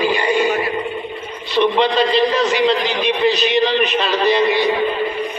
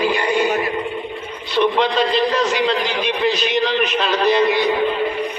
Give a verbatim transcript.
ਨਹੀਂ ਆਏ। ਸੂਬਾ ਤਾਂ ਕਹਿੰਦਾ ਸੀ ਮੈਂ ਤੀਜੀ ਪੇਸ਼ੀ ਇਹਨਾਂ ਨੂੰ ਛੱਡ ਦਿਆਂਗੇ,